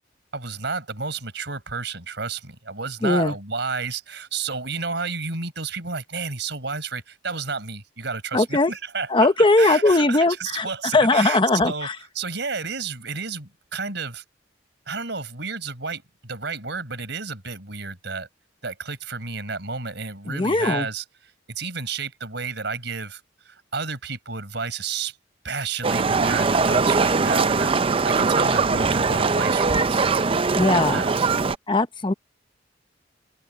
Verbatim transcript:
I was not the most mature person, trust me. I was not Yeah. a wise so you know how you you meet those people like, "Man, he's so wise for" that was not me. You gotta trust me on Okay. that. Okay, I believe I you. just wasn't. So so, yeah, it is it is kind of I don't know if weird's the white the right word, but it is a bit weird that that clicked for me in that moment, and it really Yeah. has. It's even shaped the way that I give other people advice, especially when they're with us right now, where I can tell they're looking for advice from me, so it's important. Yeah. Absol